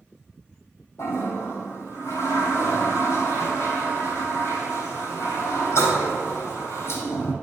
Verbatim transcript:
(no speech)